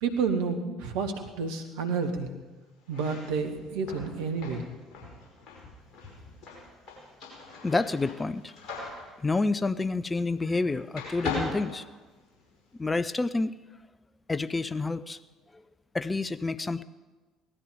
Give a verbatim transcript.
People know fast food is unhealthy, but they eat it anyway. That's a good point. Knowing something and changing behavior are two different things. But I still think education helps. At least it makes some